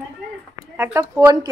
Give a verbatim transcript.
একটা ফোন